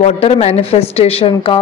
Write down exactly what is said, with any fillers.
water manifestation का